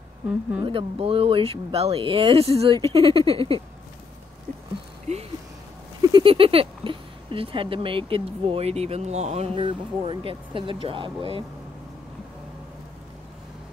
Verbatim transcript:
Mm-hmm. Like a bluish belly is. Like just had to make its void even longer before it gets to the driveway.